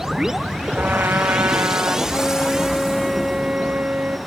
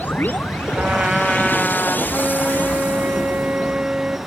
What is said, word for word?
(no speech)